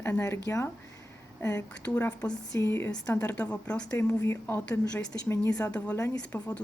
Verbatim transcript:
energia, która w pozycji standardowo prostej mówi o tym, że jesteśmy niezadowoleni z powodu